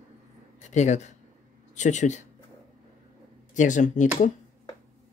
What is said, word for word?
вперед. Чуть-чуть держим нитку.